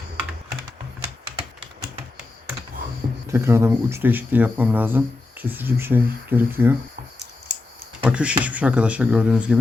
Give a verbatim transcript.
Tekrardan uç değişikliği yapmam lazım. Kesici bir şey gerekiyor. Akü şişmiş arkadaşlar, gördüğünüz gibi.